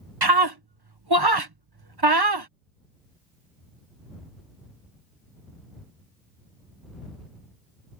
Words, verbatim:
Ha! Wah! Ah!